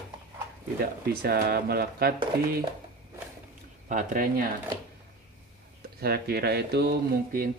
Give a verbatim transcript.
tidak bisa melekat di baterainya. Saya kira itu mungkin